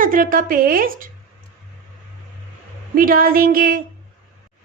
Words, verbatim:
अदरक का पेस्ट भी डाल देंगे।